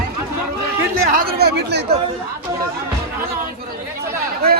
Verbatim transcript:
भेटले हजार रुपये भेटले इथं